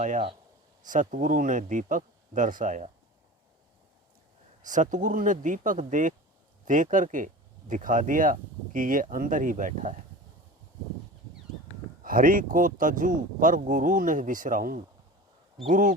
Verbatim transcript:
आया, सतगुरु ने दीपक दर्शाया। सतगुरु ने दीपक देख दे करके दिखा दिया कि ये अंदर ही बैठा है। हरि को तजू पर गुरु ने बिसराऊं, गुरु